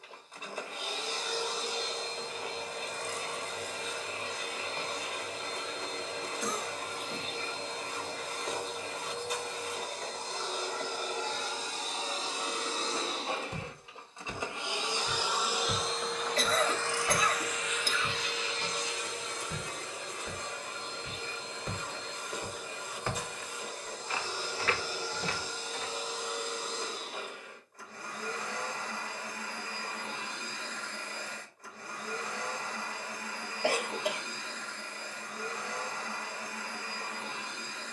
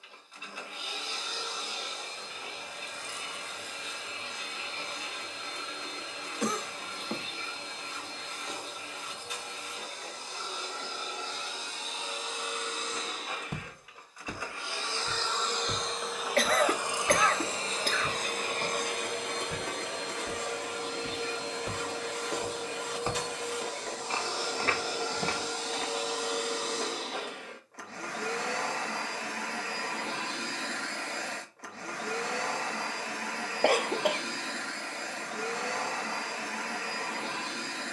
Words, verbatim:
(no speech)